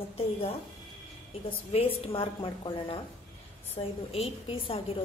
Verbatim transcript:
ಮತ್ತೆ ಈಗ ಈಗ ವೇಸ್ಟ್ ಮಾರ್ಕ್ ಮಾಡ್ಕೊಳ್ಳೋಣ. ಸೊ ಇದು ಏಟ್ ಪೀಸ್ ಆಗಿರೋ